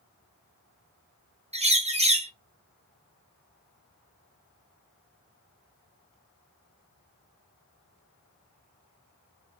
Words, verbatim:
(no speech)